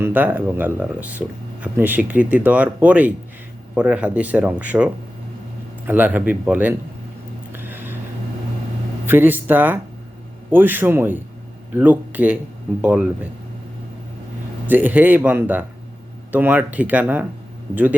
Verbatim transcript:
বান্দা এবং আল্লাহর রাসূল। আপনি স্বীকৃতি দেওয়ার পরেই পরের হাদিসের অংশ আল্লাহর হাবিব বলেন, ফেরেশতা ওই সময় লোককে বলবে যে হে বান্দা, তোমার ঠিকানা যদি